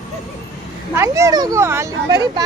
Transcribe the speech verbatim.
ಹಂಗೆ ಹೋಗು ಅಲ್ಲಿ ಬರೀ